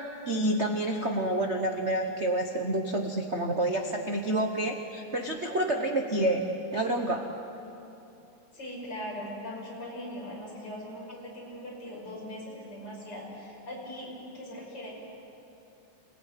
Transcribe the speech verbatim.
Y también es como, bueno, es la primera vez que voy a hacer un buzo, entonces como que podía ser que me equivoque. Pero yo te juro que reinvestigué. Me da bronca. Sí, claro, da mucho mal genio. Además que llevas una cuenta que me he invertido dos meses, es demasiado. Ah, ¿Y, y qué se requiere?